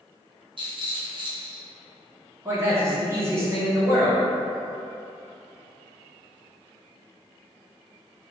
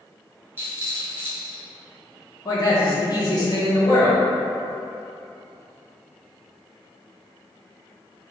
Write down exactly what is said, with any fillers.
Like, that is the easiest thing in the world.